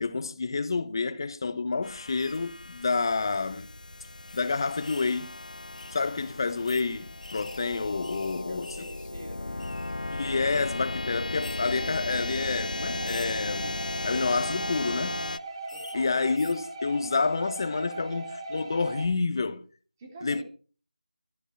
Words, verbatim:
eu consegui resolver a questão do mau cheiro da, da garrafa de whey. Sabe que a gente faz whey, protein ou... ou, ou e é as bactérias, porque ali é, ali é, é aminoácido puro, né? E aí eu, eu usava uma semana e ficava um odor horrível. Fica De...